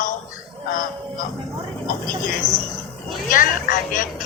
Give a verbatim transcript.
uh, of literacy. Kemudian ada